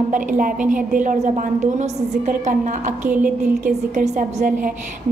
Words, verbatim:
Number eleven है दिल और ज़बान दोनों से ज़िक्र करना, अकेले दिल के ज़िक्र से अफजल है।